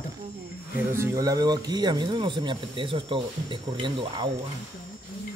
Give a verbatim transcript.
Uh-huh. Pero si yo la veo aquí, a mí no, no se me apetece esto escurriendo agua.